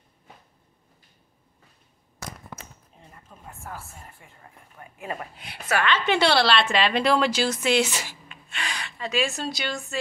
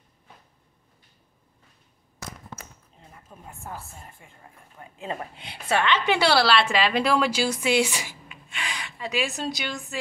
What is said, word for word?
And I put my sauce in the refrigerator. But anyway, so I've been doing a lot today. I've been doing my juices. I did some juices.